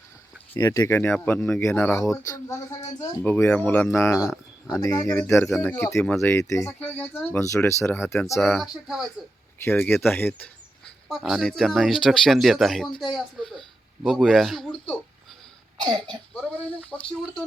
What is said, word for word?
या ठिकाणी आपण घेणार आहोत. बघूया मुलांना आणि विद्यार्थ्यांना किती मजा येते. बनसोडे सर हा त्यांचा खेळ घेत आहेत आणि त्यांना इन्स्ट्रक्शन देत आहेत. बघूया. बरोबर आहे ना, पक्षी उडतो.